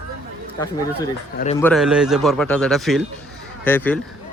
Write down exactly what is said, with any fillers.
কাশ্মীরি চুরি আর এম্বর হইলো এই যে বরপাটা যেটা ফিল সেই ফিল